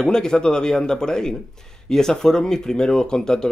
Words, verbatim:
Alguna quizá todavía anda por ahí, ¿no? Y esos fueron mis primeros contactos